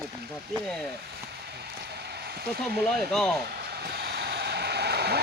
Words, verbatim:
这这套木老也高。